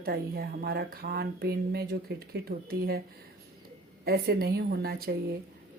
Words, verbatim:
बताई है। हमारा खान पीन में जो खिटखिट होती है ऐसे नहीं होना चाहिए।